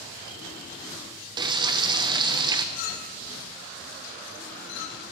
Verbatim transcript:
(no speech)